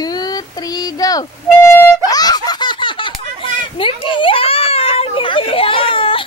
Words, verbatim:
two, three, go. Mimpi ya, mimpi ya.